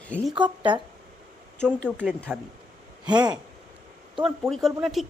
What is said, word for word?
Helicopter? চমকে উঠলেন থাবি। হ্যাঁ, তোমার পরিকল্পনা ঠিক